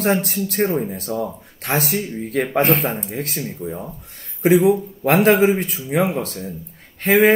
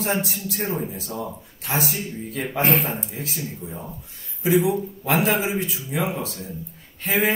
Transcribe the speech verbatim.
부동산 침체로 인해서 다시 위기에 빠졌다는 게 핵심이고요. 그리고 완다그룹이 중요한 것은 해외